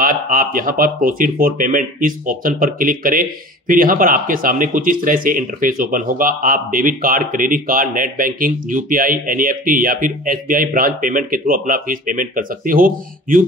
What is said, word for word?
बाद आप यहाँ पर प्रोसीड फॉर पेमेंट इस ऑप्शन पर क्लिक करें। फिर यहाँ पर आपके सामने कुछ इस तरह से इंटरफेस ओपन होगा। आप debit card, credit card, net banking, UPI, NEFT या फिर एसबीआई ब्रांच पेमेंट के थ्रू अपना फीस पेमेंट कर सकते हो।